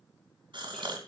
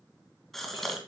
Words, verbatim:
(no speech)